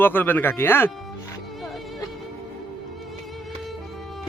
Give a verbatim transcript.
দোয়া করবেন কাকি, হ্যাঁ?